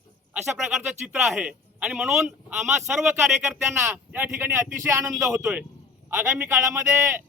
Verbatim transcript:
अशा प्रकारचं चित्र आहे आणि म्हणून आम्हा सर्व कार्यकर्त्यांना या ठिकाणी अतिशय आनंद होतोय। आगामी काळामध्ये